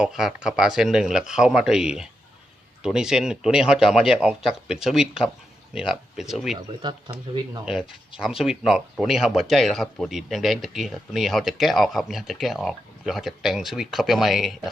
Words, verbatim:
เอาคาปาเส้นหนึ่งแล้วเข้ามาที่ตัวนี้เส้นตัวนี้เขาจะมาแยกออกจากเป็นสวิตครับนี่ครับเป็นสวิตไปตัดทำสวิตนอกเออทำสวิตนอกตัวนี้เขาบ่ใจแล้วครับตัวดีแดงๆตะกี้ตัวนี้เขาจะแก้ออกครับเนี่ยจะแก้ออกเดี๋ยวเขาจะแต่งสวิตเข้าไปใหม่